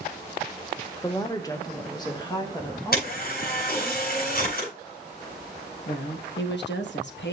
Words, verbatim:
The latter gentleman was in high fun and all. Well, he was just as patient.